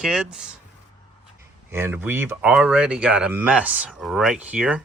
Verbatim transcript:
kids. And we've already got a mess right here.